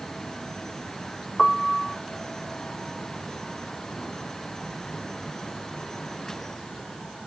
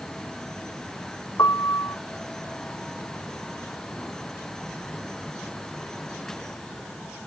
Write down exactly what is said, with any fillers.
(no speech)